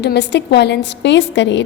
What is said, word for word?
domestic violence face करे